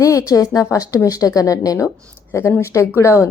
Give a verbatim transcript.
ఇది చేసిన first mistake అన్నట్టు నేను. సెకండ్ మిస్టేక్ కూడా ఉంది.